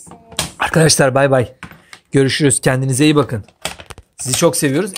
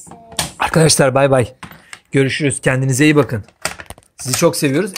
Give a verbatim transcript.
Arkadaşlar bay bay. Görüşürüz. Kendinize iyi bakın. Sizi çok seviyoruz.